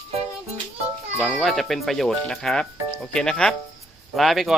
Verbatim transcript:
หวังว่าจะเป็นประโยชน์นะครับโอเคนะครับลาไปก่อน